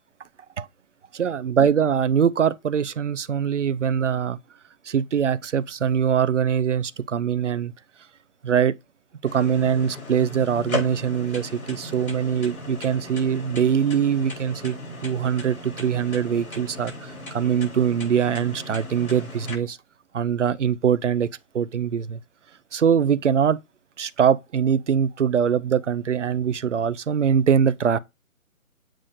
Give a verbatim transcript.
Yeah, by the new corporations only when the city accepts the new organizations to come in and right to come in and place their organization in the city. So many we can see daily we can see two hundred to three hundred vehicles are coming to India and starting their business on the import and exporting business. So we cannot stop anything to develop the country, and we should also maintain the traffic